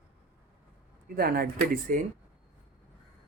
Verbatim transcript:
ഇതാണ് അടുത്ത ഡിസൈൻ.